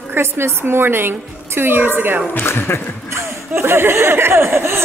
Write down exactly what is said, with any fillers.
Christmas morning two years ago.